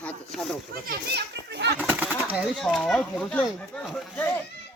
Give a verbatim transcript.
Satu. Heri soal, heri